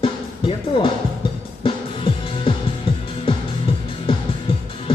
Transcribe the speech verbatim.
别过。